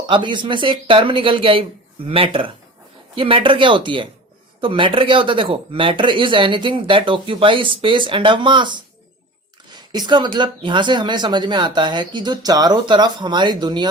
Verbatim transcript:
अब इसमें से एक टर्म निकल के आई मैटर। ये मैटर क्या होती है? तो मैटर क्या होता है? देखो, matter is anything that occupy space and have मास। इसका मतलब यहां से हमें समझ में आता है कि जो चारों तरफ हमारी दुनिया